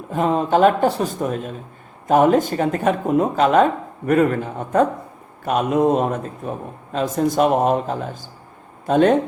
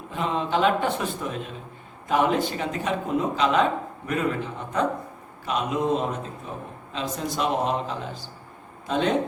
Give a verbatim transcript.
কালারটা সুস্থ হয়ে যাবে, তাহলে সেখান থেকে আর কোনো কালার বেরোবে না, অর্থাৎ কালো আমরা দেখতে পাবো, অ্যাবসেন্স অফ অল কালার্স। তাহলে